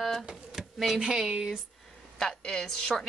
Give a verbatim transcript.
mayonnaise that is shortening